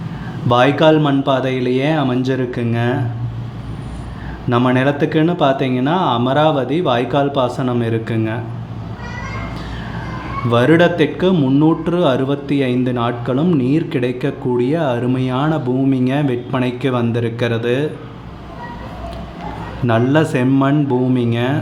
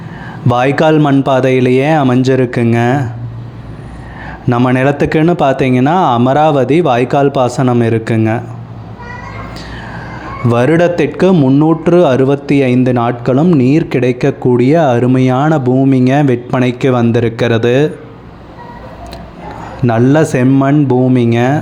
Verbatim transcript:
வாய்க்கால் மண் பாதையிலேயே அமைஞ்சிருக்குங்க. நம்ம நிலத்துக்குன்னு பார்த்தீங்கன்னா அமராவதி வாய்க்கால் பாசனம் இருக்குங்க. வருடத்திற்கு முந்நூற்று அறுபத்தி ஐந்து நாட்களும் நீர் கிடைக்கக்கூடிய அருமையான பூமிங்க விற்பனைக்கு வந்திருக்கிறது. நல்ல செம்மண் பூமிங்க.